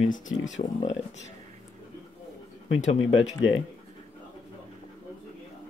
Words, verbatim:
Missed you so much. Will you tell me about your day?